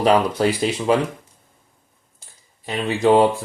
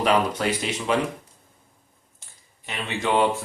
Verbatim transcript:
down the PlayStation button, and we go up